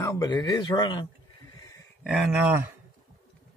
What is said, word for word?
But it is running. And uh,